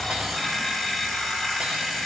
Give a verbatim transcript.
(no speech)